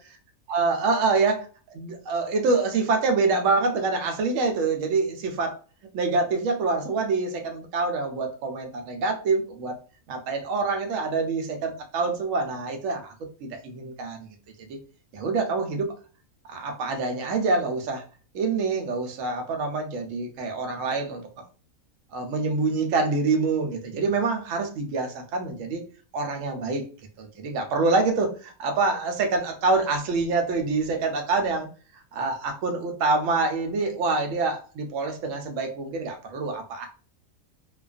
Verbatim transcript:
Eee, heeh, ya, d eee, itu sifatnya beda banget dengan yang aslinya itu. Jadi sifat negatifnya keluar semua di second account, yang buat komentar negatif, buat ngatain orang itu ada di second account semua. Nah, itu yang aku tidak inginkan gitu. Jadi, ya udah kamu hidup a apa adanya aja, nggak usah ini, nggak usah apa nama, jadi kayak orang lain untuk, eee, menyembunyikan dirimu gitu. Jadi memang harus dibiasakan menjadi orang yang baik gitu. Jadi nggak perlu lagi tuh apa, second account aslinya tuh di second account yang, eee, akun utama ini, wah dia dipoles dengan sebaik mungkin, nggak perlu apa